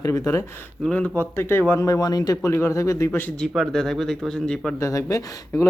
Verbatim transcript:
এর ভিতরে এগুলো কিন্তু প্রত্যেকটাই ওয়ান বাই ওয়ান ইনটেক পলি করা থাকবে, দুই পাশে জিপার দেওয়া থাকবে, দেখতে পাচ্ছেন জিপার দেওয়া থাকবে। এগুলো